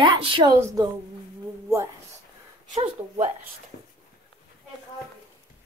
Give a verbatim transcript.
That shows the west. Shows the west.